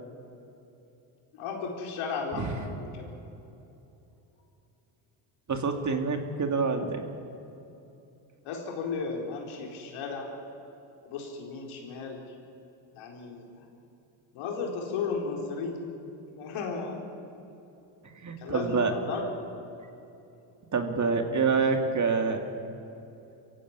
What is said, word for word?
اه كنت في الشارع لوحدي كده. اتبسطت هناك كده ولا ايه؟ يا اسطى كل ما امشي في الشارع بص يمين شمال، يعني مناظر تسر الناظرين. كان طب لازم اجرب. طب ايه رأيك